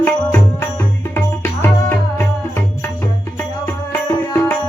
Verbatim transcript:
(no speech)